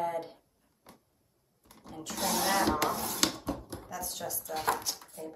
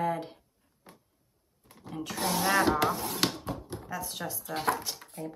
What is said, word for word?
and trim that off. That's just the paper.